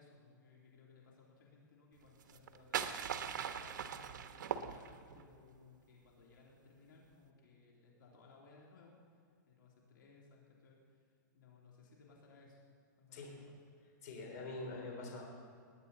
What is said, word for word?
que creo que le pasa a mucha gente, ¿no? Que cuando están como que cuando llegan al terminal, como que les da toda la hueá de nuevo, no se estresan, ¿cachai? No, no sé si te pasará eso. Sí, sí, a mí, a mí me pasa.